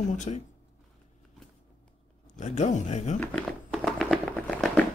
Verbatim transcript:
One more take. Let go. There you go.